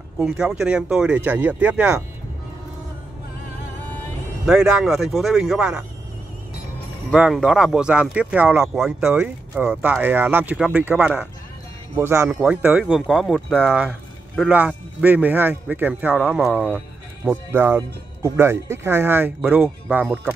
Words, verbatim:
Cùng theo chân anh em tôi để trải nghiệm tiếp nha. Đây đang ở thành phố Thái Bình các bạn ạ. Vâng, đó là bộ dàn tiếp theo là của anh Tới ở tại Nam Trực Nam Định các bạn ạ. Bộ dàn của anh Tới gồm có một đôi loa B mười hai với kèm theo đó mà một cục đẩy X hai mươi hai Pro và một cặp